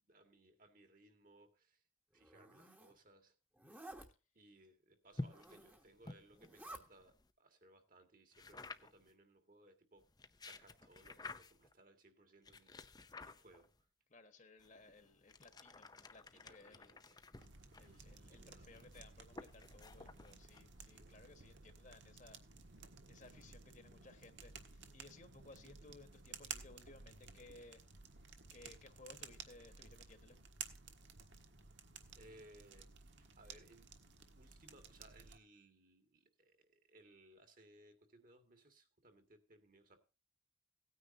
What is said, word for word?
a mi, a mi ritmo, fijarme en las cosas. Y de paso, algo que yo tengo es lo que me encanta hacer bastante y siempre me gusta también en los juegos, es tipo sacar todo lo que puedo, estar al cien por ciento en el juego. Claro, hacer el, el, el platino, el platino que es el, el, el, el trofeo que te dan por completar todo los juegos. Sí, sí, claro que sí, entiendo también esa, esa afición que tiene mucha gente. Y he sido un poco así en, tu, en tus tiempos libres últimamente, ¿qué, qué, qué juegos estuviste, estuviste metiéndole? Eh, a ver, en última, o sea, el, el, hace cuestión de dos meses justamente terminé, o sea,